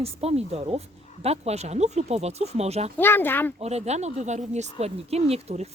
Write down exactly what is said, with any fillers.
z pomidorów, bakłażanów lub owoców morza. Niam, niam. Oregano bywa również składnikiem niektórych